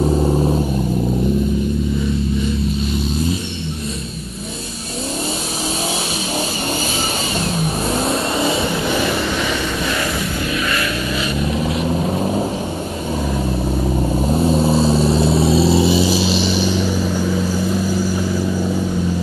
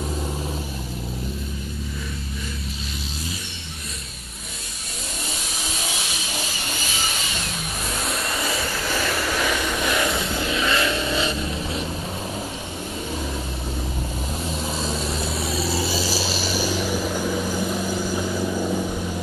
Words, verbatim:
(no speech)